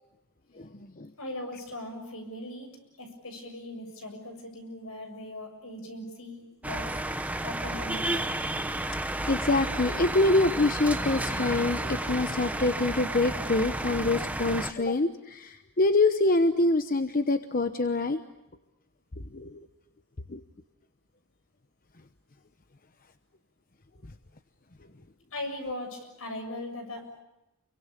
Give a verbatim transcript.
I love a strong female lead, especially in historical setting where their agency matters. Exactly. It made you appreciate their strength. It must have taken to break free from those constraints. Did you see anything recently that caught your eye? I rewatched Arrival the, the